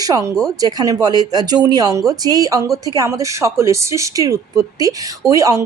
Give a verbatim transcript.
অঙ্গ, যেখানে বলে যোনি অঙ্গ, যেই অঙ্গ থেকে আমাদের সকলের সৃষ্টির উৎপত্তি, ওই অঙ্গ